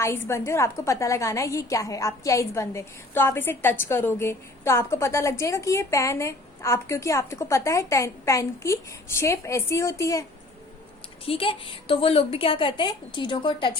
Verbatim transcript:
Eyes बंद है और आपको पता लगाना है ये क्या है, आपकी आईज बंद है। तो आप इसे टच करोगे तो आपको पता लग जाएगा कि ये पेन है, आप क्योंकि आपको पता है पेन की शेप ऐसी होती है, ठीक है। तो वो लोग भी क्या करते हैं, चीजों को टच